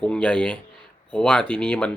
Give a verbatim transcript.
กรงใหญ่เพราะว่าทีนี้มัน